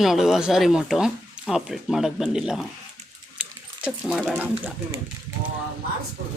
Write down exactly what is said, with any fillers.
ನೋಡಿ ಹೊಸ remote operate ಮಾಡೋಕ್ಕೆ ಬಂದಿಲ್ಲ, ಚೆಕ್ ಮಾಡೋಣ ಅಂತ.